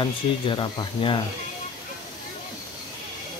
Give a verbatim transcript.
si jerapahnya.